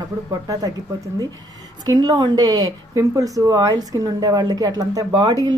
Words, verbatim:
అప్పుడు పొట్ట తగ్గిపోతుంది. స్కిన్లో ఉండే పింపుల్స్, ఆయిల్ స్కిన్ ఉండే వాళ్ళకి అట్లంతా బాడీ